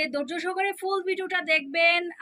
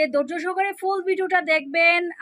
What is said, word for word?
ধৈর্য সহকারে ফুল ভিডিওটা দেখবেন।